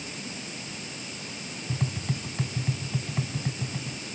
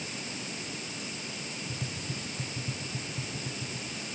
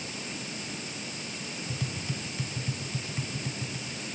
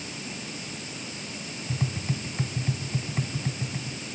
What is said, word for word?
(no speech)